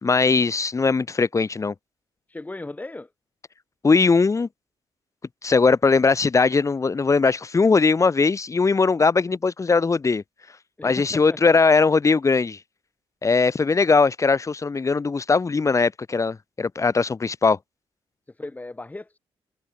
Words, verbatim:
mas não é muito frequente, não. Chegou em rodeio? Fui um, putz, agora pra lembrar a cidade, eu não vou, não vou lembrar, acho que eu fui um rodeio uma vez e um em Morungaba que nem pode ser considerado rodeio. Mas esse outro era, era um rodeio grande. É, foi bem legal, acho que era show, se eu não me engano, do Gustavo Lima na época, que era, era a atração principal. Você foi é, Barretos?